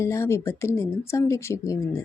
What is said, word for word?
എല്ലാ വിപത്തിൽ നിന്നും സംരക്ഷിക്കുമെന്ന്.